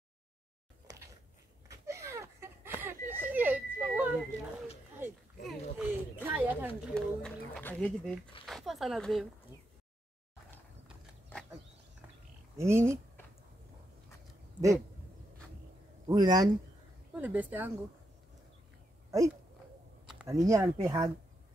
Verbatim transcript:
Gaya kan bio. Ayo je babe. Apa sana babe? Ini ini. Babe. Uli nani? Uli beste yangu. Ai. Alinya anpe hug.